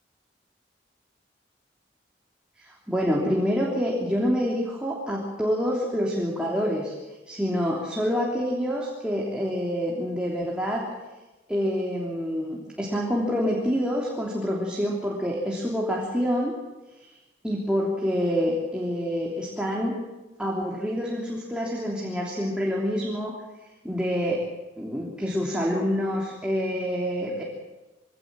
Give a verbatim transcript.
Bueno, primero que yo no me dirijo a todos los educadores, sino solo a aquellos que eh, de verdad eh, están comprometidos con su profesión porque es su vocación y porque eh, están aburridos en sus clases de enseñar siempre lo mismo, de que sus alumnos eh,